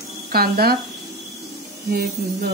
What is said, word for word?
कांदा हे